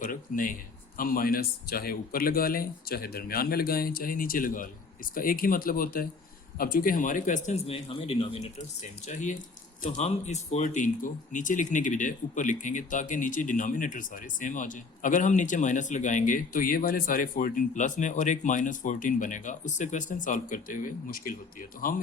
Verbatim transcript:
फ़र्क नहीं है। हम माइनस चाहे ऊपर लगा लें, चाहे दरमियान में लगाएं, चाहे नीचे लगा लें, इसका एक ही मतलब होता है। अब चूँकि हमारे क्वेश्चंस में हमें डिनोमिनेटर सेम चाहिए, तो हम इस फोर्टीन को नीचे लिखने के बजाय ऊपर लिखेंगे ताकि नीचे डिनोमिनेटर सारे सेम आ जाएं। अगर हम नीचे माइनस लगाएंगे तो ये वाले सारे फोर्टीन प्लस में और एक माइनस फोर्टीन बनेगा, उससे क्वेश्चन सॉल्व करते हुए मुश्किल होती है। तो हम